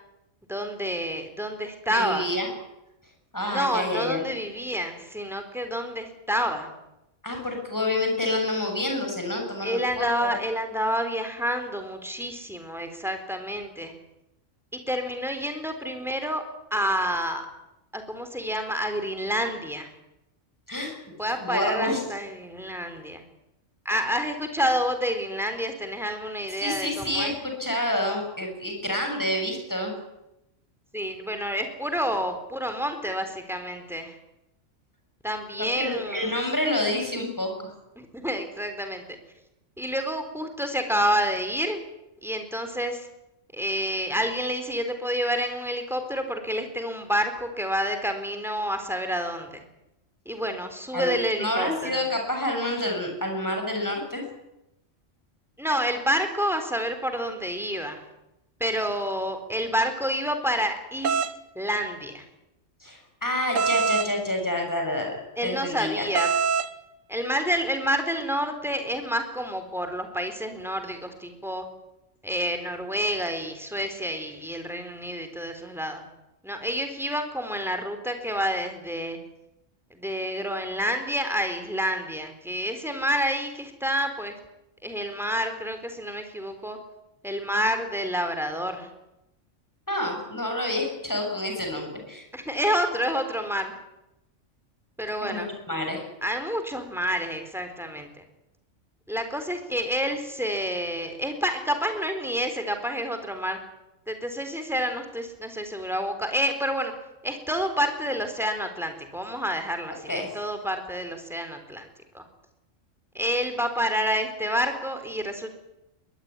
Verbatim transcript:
dónde, dónde ¿Dónde estaba. vivía? Ah, ya, No, ya, no ya. dónde vivía, sino que dónde estaba. Ah, porque obviamente él anda moviéndose, ¿no? Tomando Él andaba, fotos. él andaba viajando muchísimo, exactamente. Y terminó yendo primero a, a ¿cómo se llama? A Groenlandia. Fue a parar Wow. hasta Groenlandia. ¿Ha- ¿Has escuchado vos de Groenlandia? ¿Tenés alguna Sí, idea de sí, sí, cómo he es? escuchado. Es, es grande, he visto. Sí, bueno, es puro, puro monte básicamente. Creo que También, el, el nombre lo dice un poco. exactamente. Y luego justo se acababa de ir y entonces eh, alguien le dice, yo te puedo llevar en un helicóptero porque él está en un barco que va de camino a saber a dónde. Y bueno, sube del Al- ¿No habrá sido helicóptero. capaz al mar del, al mar del norte? No, el barco a saber por dónde iba, pero el barco iba para Islandia. Ah, ya, ya, ya, ya, ya, ya, ya, te Él no entendí ya. sabía. El mar del, el mar del norte es más como por los países nórdicos, tipo eh, Noruega y Suecia y, y el Reino Unido y todos esos lados. No, ellos iban como en la ruta que va desde de Groenlandia a Islandia, que ese mar ahí que está, pues es el mar, creo que si no me equivoco, el mar del Labrador. Ah, no lo había escuchado con ese nombre. Es otro, es otro mar. Pero Hay bueno, muchos mares. hay muchos mares, exactamente. La cosa es que él se... Es pa- capaz no es ni ese, capaz es otro mar. Te, te soy sincera, no estoy, no estoy segura. Boca- eh, pero bueno, es todo parte del Océano Atlántico. Vamos a dejarlo así. Ok. Es todo parte del Océano Atlántico. Él va a parar a este barco y resulta...